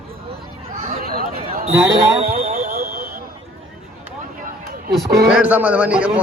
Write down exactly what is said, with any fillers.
school